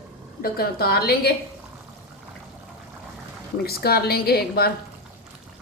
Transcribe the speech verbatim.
ढक्कन उतार लेंगे, मिक्स कर लेंगे एक बार।